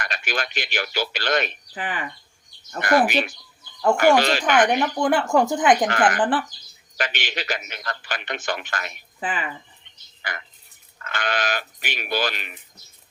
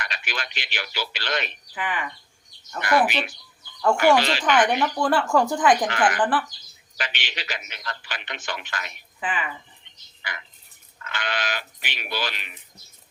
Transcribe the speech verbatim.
ก็ถือว่าเที่ยเดียวจบไปเลยค่ะเอาโค้งสุดเอาโค้งสุดท้ายแล้วเนาะปูเนาะโค้งสุดท้ายแข็งๆแล้วเนาะก็ดีคือกันเลยครับพันทั้งสองฝ่ายค่ะอ่าวิ่งบน